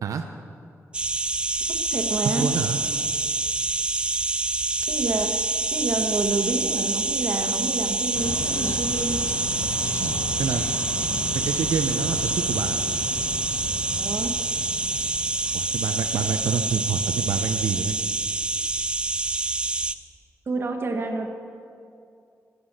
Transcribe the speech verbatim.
Hả? Thiệt mà. Quên hả? Chứ giờ, chứ giờ người lười biếng mà không đi làm, không đi làm cái gì, làm cái gì. Cái này, cái cái game này nó là sở thích của bà. Ờ. Ủa, cái bà này, bà này tao đang thử hỏi là cái bà danh gì rồi đấy? Tôi đâu chờ ra được.